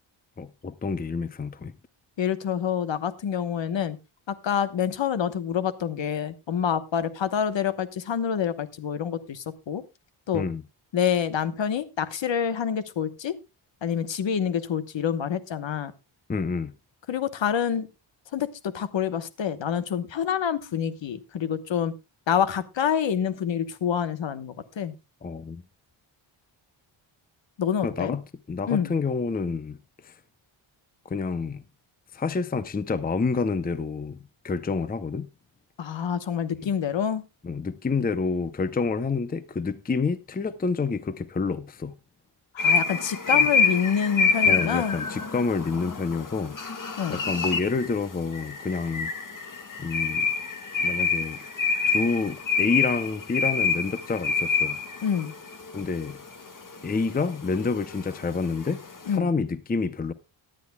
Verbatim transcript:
어, 어떤 게 일맥상통해? 예를 들어서 나 같은 경우에는 아까 맨 처음에 너한테 물어봤던 게 엄마 아빠를 바다로 데려갈지 산으로 데려갈지 뭐 이런 것도 있었고 또 음, 내 남편이 낚시를 하는 게 좋을지 아니면 집에 있는 게 좋을지 이런 말 했잖아. 음, 음. 그리고 다른 선택지도 다 고려해봤을 때 나는 좀 편안한 분위기 그리고 좀 나와 가까이 있는 분위기를 좋아하는 사람인 것 같아. 어, 너는 그냥 나 어때? 같은, 나 응. 같은 경우는 그냥 사실상 진짜 마음 가는 대로 결정을 하거든? 아, 정말 느낌대로? 어, 느낌대로 결정을 하는데 그 느낌이 틀렸던 적이 그렇게 별로 없어. 아, 약간 직감을 믿는 어, 편이구나. 약간 직감을 믿는 편이어서 응. 약간 뭐 예를 들어서 그냥 음, 만약에 두 A랑 B라는 면접자가 있었어. 응. 근데 A가 면접을 진짜 잘 봤는데 응. 사람이 느낌이 별로.